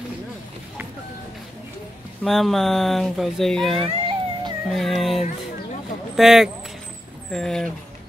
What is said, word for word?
Mamang, Fauzia, Med, Pek, uh,